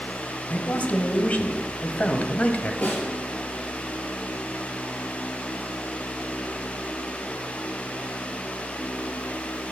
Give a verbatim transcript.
I lost an illusion and found a nightmare.